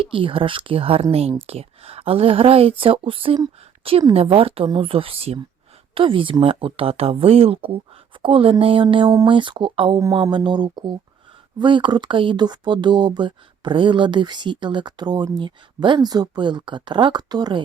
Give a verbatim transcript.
іграшки гарненькі, але грається усім, чим не варто ну зовсім. То візьме у тата вилку, вколе нею не у миску, а у мамину руку. Викрутка їй до вподоби, прилади всі електронні, бензопилка, трактори.